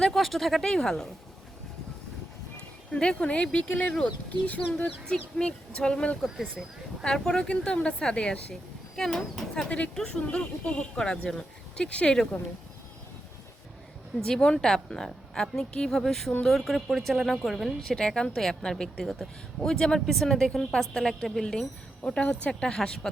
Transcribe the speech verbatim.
কষ্ট থাকাটাই ভালো। দেখুন এই বিকেলের রোদ কি সুন্দর চিকমিক ঝলমল করতেছে, তারপরেও কিন্তু আমরা ছাদে আসি কেন? ছাদের একটু সুন্দর উপভোগ করার জন্য। ঠিক সেই রকমই জীবনটা আপনার, আপনি কিভাবে সুন্দর করে পরিচালনা করবেন সেটা একান্তই আপনার ব্যক্তিগত। ওই যে আমার পিছনে দেখুন পাঁচতলা একটা বিল্ডিং, ওটা হচ্ছে একটা হাসপাতাল।